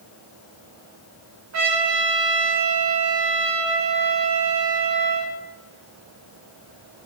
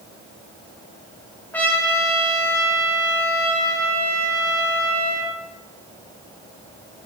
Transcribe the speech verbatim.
(no speech)